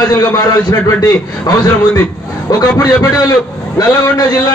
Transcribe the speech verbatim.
మారాల్సినటువంటి అవసరం ఉంది. ఒకప్పుడు చెప్పేటోళ్ళు నల్లగొండ జిల్లా